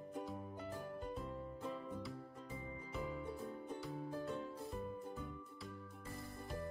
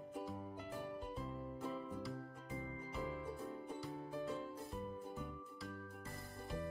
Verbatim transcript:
(no speech)